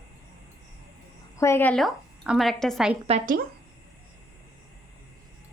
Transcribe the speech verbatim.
হয়ে গেল আমার একটা সাইড পার্টিং।